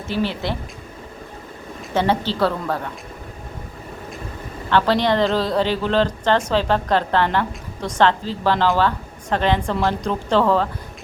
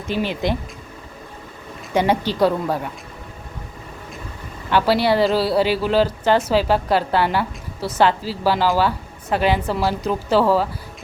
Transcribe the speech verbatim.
ती मिळते, तर नक्की करून बघा. आपण या रे रेग्युलरचा स्वयंपाक करताना तो सात्विक बनावा, सगळ्यांचं मन तृप्त व्हावा